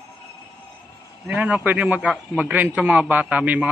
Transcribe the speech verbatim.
Ayan o, pwede mag, mag-rent yung mga bata. May mga